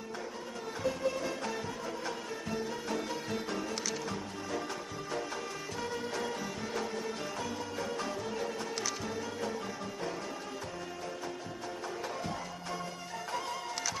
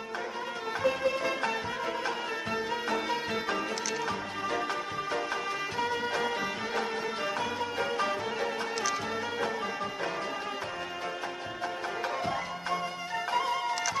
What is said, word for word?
(no speech)